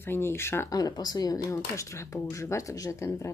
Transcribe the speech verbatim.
fajniejsza, ale pasuje ją też trochę poużywać, także ten wracam.